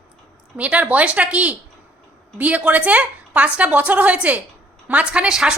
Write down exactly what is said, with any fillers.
মেয়েটার বয়সটা কি? বিয়ে করেছে পাঁচটা বছর হয়েছে, মাঝখানে শাশুড়ি